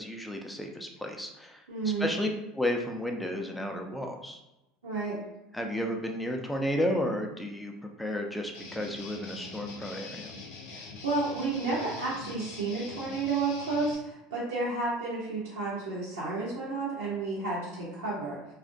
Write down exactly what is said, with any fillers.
is usually the safest place, Mm, especially away from windows and outer walls. right. Have you ever been near a tornado, or do you prepare just because you live in a storm prone area? Well, we've never actually seen a tornado up close, but there have been a few times where the sirens went off and we had to take cover.